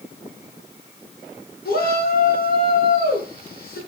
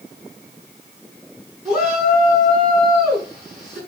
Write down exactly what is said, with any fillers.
(no speech)